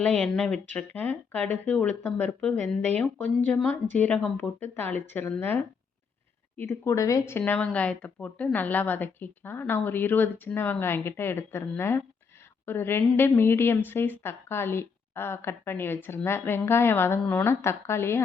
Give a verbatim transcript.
எண்ணெய் விட்டுருக்கேன். கடுகு, உளுத்தம்பருப்பு, வெந்தயம், கொஞ்சமாக ஜீரகம் போட்டு தாளிச்சிருந்தேன். இது கூடவே சின்ன வெங்காயத்தை போட்டு நல்லா வதக்கிக்கலாம். நான் ஒரு இருபது சின்ன வெங்காயம் கிட்ட எடுத்திருந்தேன். ஒரு ரெண்டு மீடியம் சைஸ் தக்காளி கட் பண்ணி வச்சுருந்தேன். வெங்காயம் வதங்கினோன்னா தக்காளியை